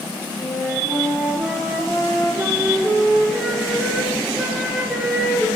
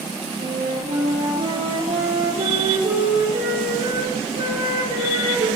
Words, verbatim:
(no speech)